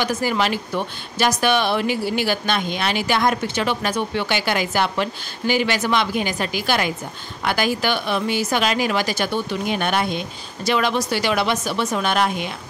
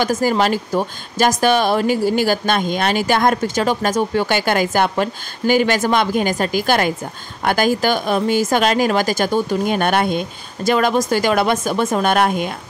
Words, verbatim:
निर्मा निघतो, जास्त निघ निघत नाही आणि त्या हार्पिकच्या टोपणाचा उपयोग काय करायचा आपण निरम्याचं माप घेण्यासाठी करायचा। आता इथं मी सगळा निरमा त्याच्यात ओतून घेणार आहे, जेवढा बसतोय तेवढा बस बसवणार आहे।